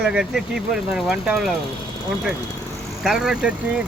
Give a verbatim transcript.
కడితే టీ పొడి మన వన్ టౌన్లో ఉంటుంది. కలర్ వచ్చేసి